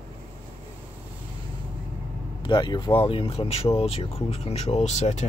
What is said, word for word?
Got your volume controls, your cruise control settings.